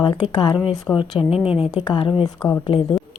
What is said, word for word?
కావాలంటే కారం వేసుకోవచ్చండి. నేనైతే కారం వేసుకోవట్లేదు.